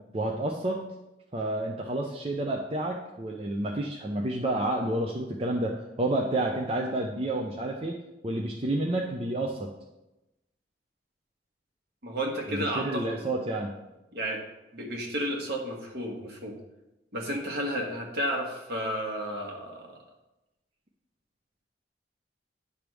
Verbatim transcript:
وهتقسط. فانت خلاص الشيء ده بقى بتاعك، ومفيش مفيش بقى عقد ولا شروط الكلام ده، هو بقى بتاعك، انت عايز بقى تبيعه ومش عارف ايه، واللي بيشتريه منك بيقسط. ما هو انت كده بيشتري اعتقد الاقساط يعني. يعني بي- بيشتري الاقساط، مفهوم مفهوم. بس انت هل ه- هتعرف آه،